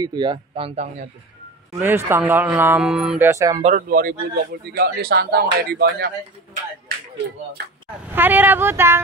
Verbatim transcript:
itu ya tantangnya tuh. Kamis tanggal enam Desember dua ribu dua puluh tiga. Ini santang ready banyak. Hari Rabu tang